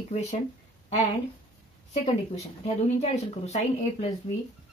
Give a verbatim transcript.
Equation and second equation. ह्या दोन्हींची addition करू. साइन ए प्लस बी